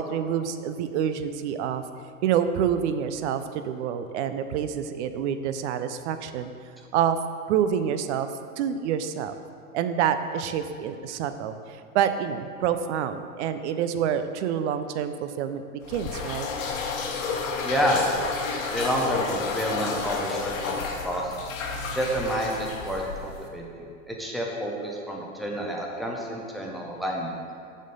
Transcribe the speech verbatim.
removes the urgency of, you know, proving yourself to the world and replaces it with the satisfaction of proving yourself to yourself. And that shift is subtle, but you know, profound. And it is where true long-term fulfillment begins, right? Yeah, the long-term fulfillment always comes across. That reminds is worth cultivating. It shifts focus from external outcomes to internal alignment.